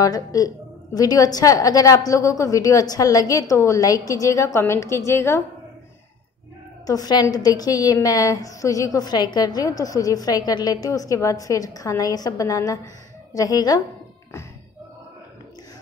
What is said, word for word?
और वीडियो अच्छा, अगर आप लोगों को वीडियो अच्छा लगे तो लाइक कीजिएगा, कमेंट कीजिएगा। तो फ्रेंड देखिए, ये मैं सूजी को फ्राई कर रही हूँ, तो सूजी फ्राई कर लेती हूँ, उसके बाद फिर खाना ये सब बनाना रहेगा।